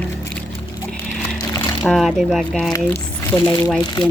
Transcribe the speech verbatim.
Ah, uh, diba guys? Kulay white yan.